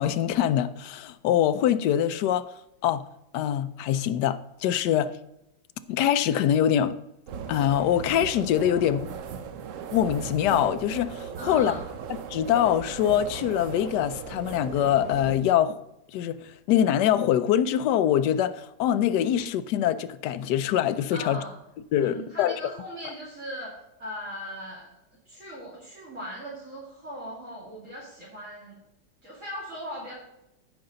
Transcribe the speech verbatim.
重新看的，我会觉得说，哦，呃，还行的，就是开始可能有点，啊、我开始觉得有点莫名其妙，就是后来直到说去了 Vegas，他们两个呃要就是那个男的要悔婚之后，我觉得哦，那个艺术片的这个感觉出来就非常就嗯，是他那个后面就是呃，去我去完了之后后，我比较喜欢，就非要说的话，我比较